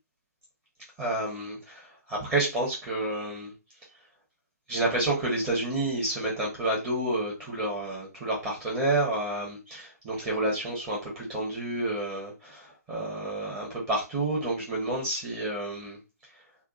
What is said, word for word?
Euh, Après, je pense que j'ai l'impression que les États-Unis ils se mettent un peu à dos euh, tous leurs euh, tous leurs partenaires, euh, donc les relations sont un peu plus tendues euh, euh, un peu partout. Donc je me demande si euh,